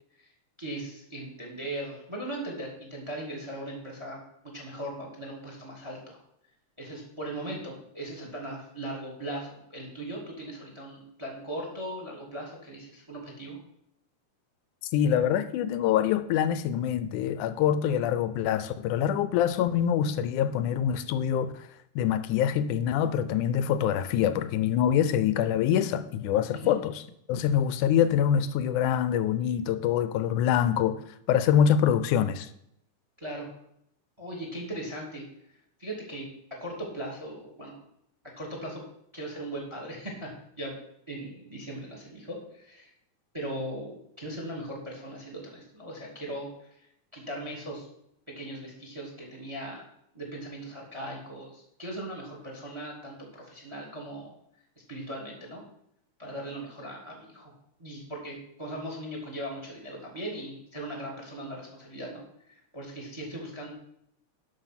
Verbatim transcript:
que es entender, bueno, no entender, intentar ingresar a una empresa mucho mejor, ¿no? Tener un puesto más alto. Ese es por el momento, ese es el plan a largo plazo. El tuyo, ¿tú tienes ahorita un plan corto, largo plazo? ¿Qué dices? ¿Un objetivo? Sí, la verdad es que yo tengo varios planes en mente, a corto y a largo plazo, pero a largo plazo a mí me gustaría poner un estudio de maquillaje y peinado, pero también de fotografía, porque mi novia se dedica a la belleza y yo a hacer Ujú. fotos. Entonces me gustaría tener un estudio grande, bonito, todo de color blanco, para hacer muchas producciones. Claro. Oye, qué interesante. Fíjate que a corto plazo, bueno, a corto plazo quiero ser un buen padre. Ya en diciembre nace mi hijo, pero quiero ser una mejor persona, siéndote honesto, ¿no? O sea, quiero quitarme esos pequeños vestigios que tenía de pensamientos arcaicos. Quiero ser una mejor persona, tanto profesional como espiritualmente, ¿no? Para darle lo mejor a, a mi hijo. Y porque, como sabemos, un niño conlleva mucho dinero también y ser una gran persona es una responsabilidad, ¿no? Por eso que sí estoy buscando